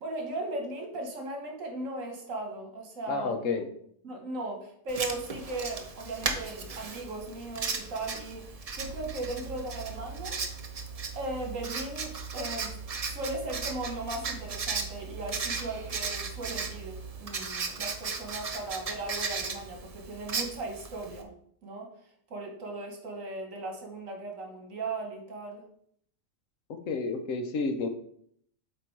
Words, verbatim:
Bueno, yo en Berlín personalmente no he estado, o Ah, sea, ok. no, no, pero sí que obviamente amigos míos y tal, y yo creo que dentro de Alemania, eh, Berlín eh, suele ser como lo más interesante y al sitio al que suelen ir mm, las personas para ver algo de Alemania, porque tiene mucha historia, ¿no? Por todo esto de, de la Segunda Guerra Mundial y tal. Ok, ok, sí,